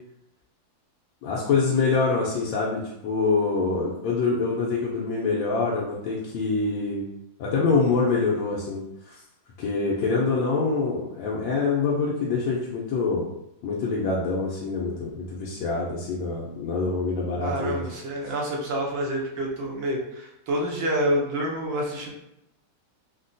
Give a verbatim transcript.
as coisas melhoram, assim, sabe? Tipo, eu, dur- eu notei que eu dormi melhor, eu notei que até meu humor melhorou, assim. Porque, querendo ou não, é, é um bagulho que deixa a gente muito, muito ligadão, assim, né? Muito, muito viciado, assim, na, na dopamina barata, né? Caramba, sério. Nossa, eu precisava fazer, porque eu tô, meu, todo dia eu durmo assistindo